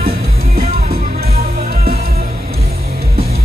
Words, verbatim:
(no speech)